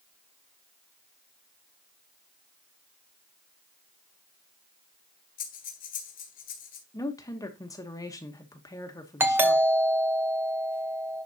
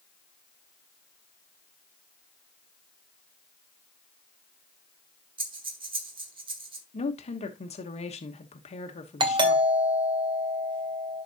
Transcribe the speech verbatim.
No tender consideration had prepared her for the shock.